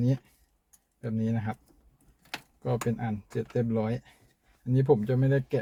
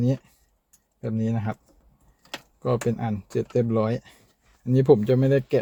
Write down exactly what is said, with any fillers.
นี้แบบนี้นะครับก็เป็นอันเสร็จเรียบร้อยอันนี้ผมจะไม่ได้แกะ